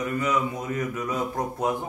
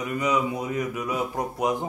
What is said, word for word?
rumeurs mourir de leur propre poison.